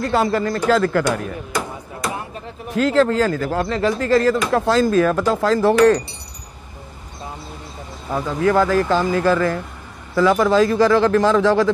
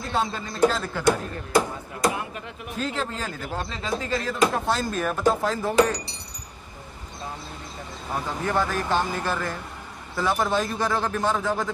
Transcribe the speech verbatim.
काम करने में क्या दिक्कत आ रही है? ठीक है भैया, नहीं देखो आपने गलती करी है तो उसका फाइन भी है, बताओ फाइन दोगे? हाँ तो अब ये बात है कि काम नहीं कर रहे हैं तो लापरवाही क्यों कर रहे हो? अगर बीमार हो जाओगे तो